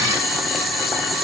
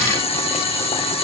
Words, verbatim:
(no speech)